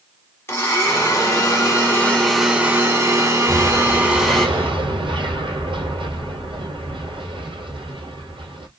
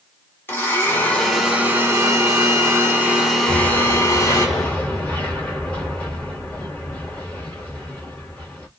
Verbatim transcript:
(no speech)